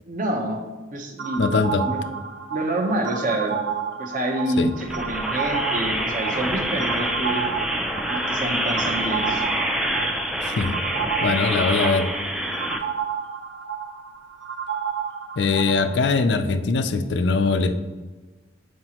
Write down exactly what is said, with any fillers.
No, pues No ni tanto. lo normal, o sea, pues ahí Sí. se comen gente, pues hay zombies, pero no descubrí que sean tan sangrientos. Bueno, la voy a ver. Eh, acá en Argentina se estrenó Bolet.